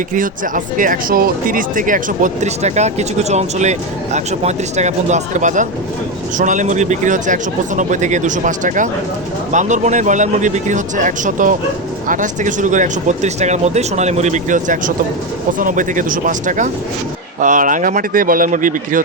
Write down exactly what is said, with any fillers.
বিক্রি হচ্ছে আজকে একশো তিরিশ থেকে একশো বত্রিশ টাকা, কিছু কিছু অঞ্চলে একশো পঁয়ত্রিশ টাকা পর্যন্ত আজকের বাজার। সোনালী মুরগি বিক্রি হচ্ছে একশো পঁচানব্বই থেকে দুশো পাঁচ টাকা। বান্দরবনের ব্রয়লার মুরগি বিক্রি হচ্ছে একশত আঠাশ থেকে শুরু করে একশো বত্রিশ টাকার মধ্যেই। সোনালী মুরগি বিক্রি হচ্ছে একশত পঁচানব্বই থেকে দুশো পাঁচ টাকা। আর রাঙ্গামাটিতে ব্রয়লার মুরগি বিক্রি